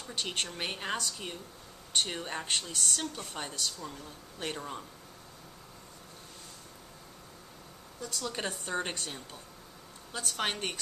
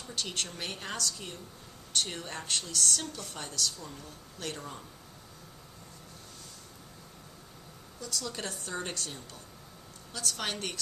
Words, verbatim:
A teacher may ask you to actually simplify this formula later on. Let's look at a third example. Let's find the